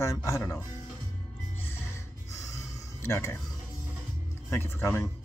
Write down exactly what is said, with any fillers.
time. I don't know. Okay. Thank you for coming.